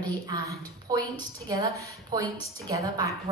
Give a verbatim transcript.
And point together, point together, back